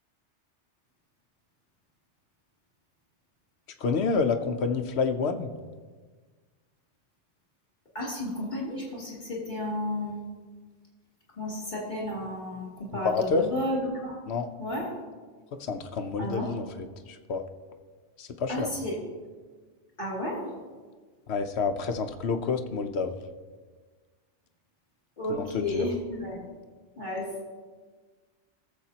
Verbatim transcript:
Tu connais euh, la compagnie Fly One? Ah, c'est une compagnie, je pensais que c'était un. Comment ça s'appelle? Un comparateur de Comparateur? vol ou quoi? Non. Ouais? Je crois que c'est un truc en Ah Moldavie en non? fait. Je sais pas. C'est pas Ah, cher. c'est. Ah ouais? Ouais, c'est après, c'est un truc low cost moldave. Comment Ok. te dire? Ouais. Ouais,